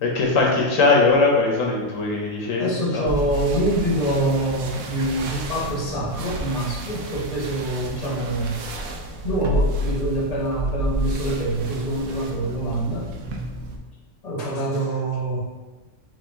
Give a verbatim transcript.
E che fa che c'hai ora? Quali sono i tuoi Adesso scelte? No? ho un ibrido di, di fatto e sacco, maschio, che ho preso, diciamo, nuovo, quindi appena, appena ho visto le penne, ho preso un motivato in Olanda. Allora, ho pagato